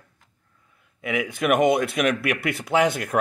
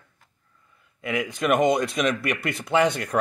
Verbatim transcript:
And it's going to hold, it's going to be a piece of plastic across